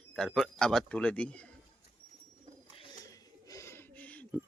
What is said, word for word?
তারপর আবার তুলে দিই।